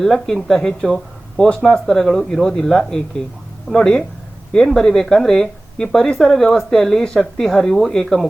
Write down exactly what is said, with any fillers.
ಎಲ್ಲಕ್ಕಿಂತ ಹೆಚ್ಚು ಪೋಷಣಾಸ್ತರಗಳು ಇರೋದಿಲ್ಲ. ಏಕೆ ನೋಡಿ ಏನು ಬರಿಬೇಕಂದ್ರೆ, ಈ ಪರಿಸರ ವ್ಯವಸ್ಥೆಯಲ್ಲಿ ಶಕ್ತಿ ಹರಿವು ಏಕಮುಖ